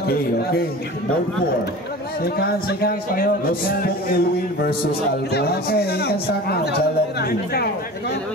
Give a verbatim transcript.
Okay, okay. Round four. Seconds, seconds, payo. Los Pok Elwin versus Albo. Okay, you can start now. Jalan.